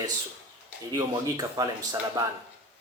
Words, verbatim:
Yesu iliyomwagika pale msalabani.